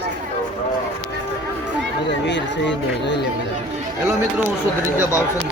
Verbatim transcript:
વીર શહીદ હેલો મિત્રો, હું છું ધ્રુજા બાવસન